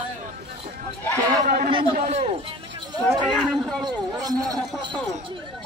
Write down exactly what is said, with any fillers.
నిమిషాలు నిమిషాలు